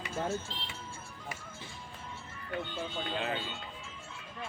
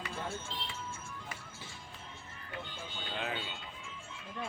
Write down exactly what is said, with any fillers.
Ayan.